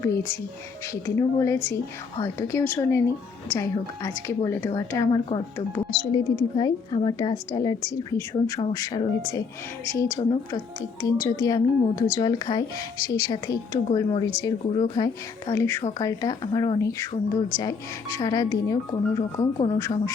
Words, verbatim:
পেয়েছি। সেদিনও বলেছি, হয়তো কেউ শোনেনি। যাই হোক, আজকে বলে দেওয়াটা আমার কর্তব্য। আসলে দিদিভাই, আমার ডাস্ট অ্যালার্জির ভীষণ সমস্যা রয়েছে। সেই জন্য প্রত্যেক দিন যদি আমি মধু জল খাই, সেই সাথে একটু গোলমরিচের গুঁড়ো খাই, তাহলে সকালটা আমার অনেক সুন্দর যায়। সারা দিনেও কোনো রকম কোনো সমস্যা